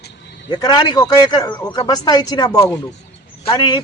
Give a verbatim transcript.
ఎకరానికి ఒక ఎకరా ఒక బస్తా ఇచ్చినా బాగుండు, కానీ